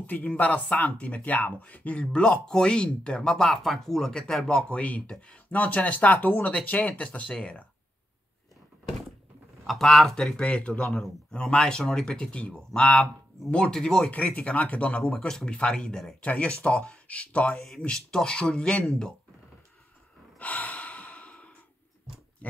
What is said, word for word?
tutti gli imbarazzanti mettiamo, il blocco Inter, ma vaffanculo anche te il blocco Inter, non ce n'è stato uno decente stasera, a parte, ripeto, Donnarumma, ormai sono ripetitivo, ma molti di voi criticano anche Donnarumma, e questo che mi fa ridere, cioè io sto, sto mi sto sciogliendo.